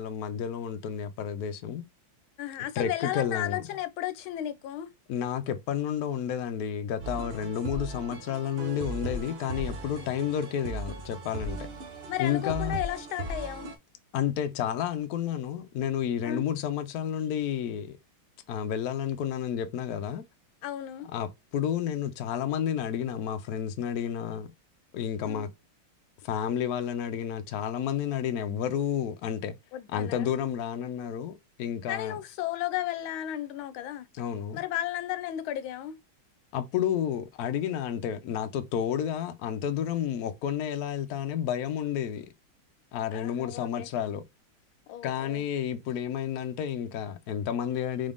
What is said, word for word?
మధ్యలో ఉంటుంది ఆ ప్రదేశం. ఆహా! అసలు వెళ్ళాలన్న ట్రెక్‌కెళ్ళాలి. ఆలోచన ఎప్పుడొచ్చింది నీకు? నాకెప్పటినుండో ఉండేదండి. గత రెండు, మూడు సంవత్సరాల నుండి ఉండేది. కానీ ఎప్పుడూ టైం దొరికేది గాదు చెప్పాలంటే. మరి ఇంకా అనుకోకుండా ఎలా స్టార్ట్ అయ్యావు? అంటే చాలా అనుకున్నాను. నేను ఈ రెండు, హ్మ్. మూడు సంవత్సరాల నుండి ఆహ్, వెళ్ళాలనుకున్నానని జెప్పినా గదా! అవును. అప్పుడు నేను చాలా మందిని అడిగినా. మా ఫ్రెండ్స్‌ని అడిగినా, ఇంకా మా హ్మ్. ఫ్యామిలీ వాళ్ళని అడిగినా, చాలా మందిని అడిగినా. ఎవ్వరూ అంటే అంత వద్దన్నారా? దూరం రానన్నారు. ఇంకా కానీ నువ్వు సోలోగా వెళ్ళా అని అంటున్నావు కదా! అవును. మరి వాళ్ళందరిని ఎందుకు అడిగావు? అప్పుడు అడిగినా అంటే నాతో తోడుగా అంత దూరం ఒక్కడినే ఎలా ఎళ్తా అనే భయముండేది. ఆ రెండు, ఆహా! మూడు ఓకే. సంవత్సరాలు. ఓహో! కానీ ఇప్పుడేమైందంటే ఇంకా ఎంతమంది అడి